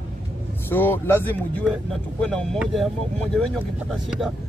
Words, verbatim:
So lazima ujue na tukue na umoja, umoja wenyu akipata shida